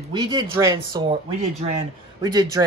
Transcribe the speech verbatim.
We did Dran Sword. We did Dran. We did Dran.